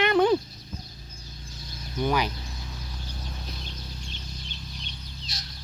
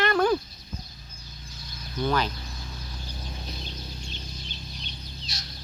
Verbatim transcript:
มึงห่วย